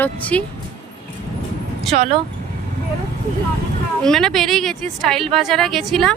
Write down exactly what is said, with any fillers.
বেরোচ্ছি, চলো। মানে বেরিয়ে গেছি, স্টাইল বাজারে গেছিলাম।